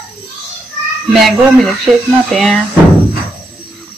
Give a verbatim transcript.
Mango milk shake बनाते हैं।